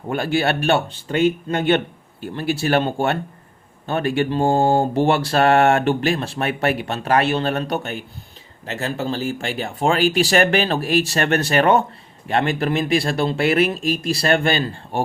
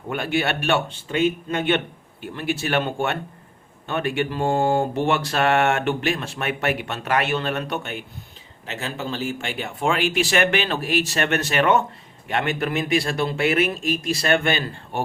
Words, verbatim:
Wala gyud adlaw, straight na gyud. Di man gyud sila mo kuan. No, di gyud mo buwag sa doble, mas maypay gipantrayo na lang to kay daghan pang malipay dia. four eighty-seven og eight seventy gamit perminti sa tong pairing eighty-seven og